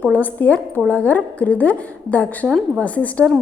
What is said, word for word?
Pulastya, புலகர், கிருது, Dakshan, Vasishta